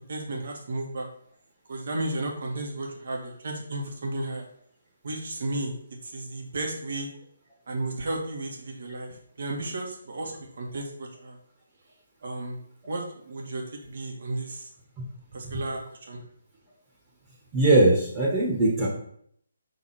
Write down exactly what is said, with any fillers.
contentment has to move back because that means you're not content with what you have. You're trying to aim for something higher, which to me it is the best way and most healthy way to live your life. Be ambitious, but also be content with what you have. Um, what would your take be on this particular question? Yes, I think they can.